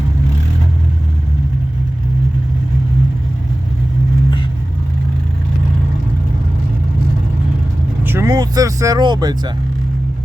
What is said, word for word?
Чому це все робиться?